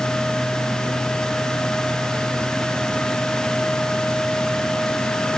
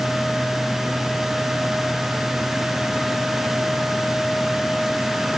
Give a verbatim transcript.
(no speech)